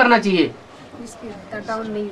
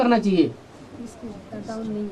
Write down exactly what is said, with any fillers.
करना चाहिए, इसकी डाउन नहीं